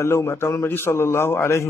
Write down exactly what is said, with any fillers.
Lalu Mata Nabi sallallahu alaihi